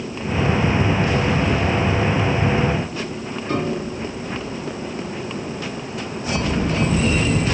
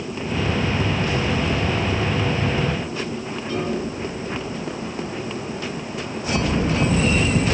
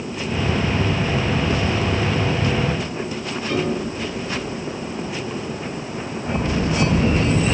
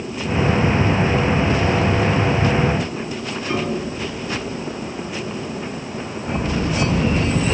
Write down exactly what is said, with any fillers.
(no speech)